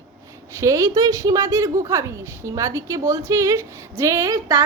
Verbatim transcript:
সেই তুই সীমাদির গু খাবি। সীমাদিকে বলছিস যে তার